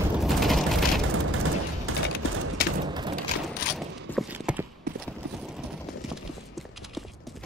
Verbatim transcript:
(no speech)